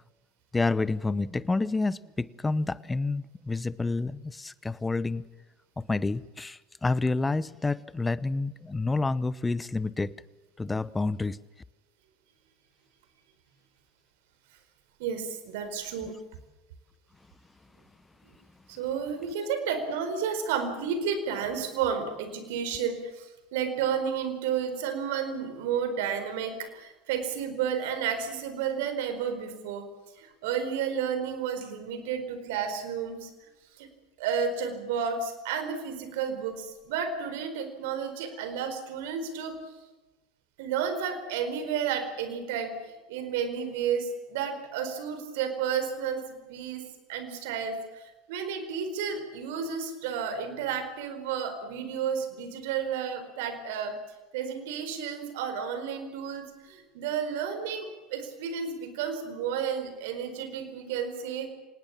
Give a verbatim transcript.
They are waiting for me. Technology has become the invisible scaffolding of my day. I have realized that learning no longer feels limited to the boundaries. Yes, that's true. So we can say technology has completely transformed education, like turning into someone more dynamic, flexible, and accessible than ever before. Earlier, learning was limited to classrooms, uh, chatbots, and the physical books, but today technology allows students to learn from anywhere at any time in many ways that uh, suits their personal pace and styles. When a teacher uses uh, interactive uh, videos, digital uh, plat- uh, presentations, or online tools, the learning experience becomes more en- energetic, we can say,